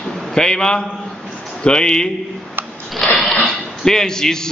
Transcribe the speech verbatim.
可以吗？可以。练习时。